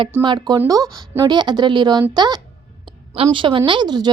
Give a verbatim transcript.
cut ಮಾಡಿಕೊಂಡು ನೋಡಿ ಅದರಲ್ಲಿರುವಂಥ ಅಂಶವನ್ನು ಇದ್ರ ಜೊತೆ